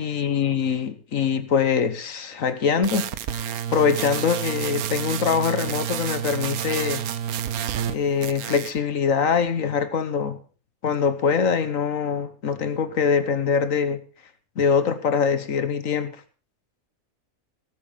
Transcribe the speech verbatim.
Y, y pues aquí ando, aprovechando que tengo un trabajo remoto que me permite eh, flexibilidad y viajar cuando, cuando pueda y no, no tengo que depender de, de otros para decidir mi tiempo.